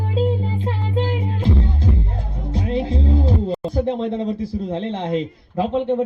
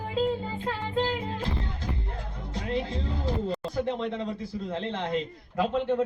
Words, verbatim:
सध्या मैदानावरती सुरू झालेला आहे धावपल